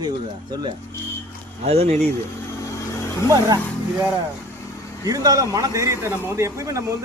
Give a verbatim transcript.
சொல்லு அதுதான் நெளியுது சும்மா இது வேற இருந்தாலும் மன தைரியத்தை நம்ம வந்து எப்பயுமே நம்ம வந்து